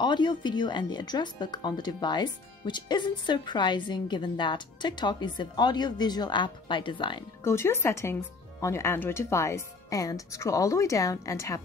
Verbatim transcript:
audio, video, and the address book on the device, which isn't surprising given that TikTok is an audio-visual app by design. Go to your settings on your Android device and scroll all the way down and tap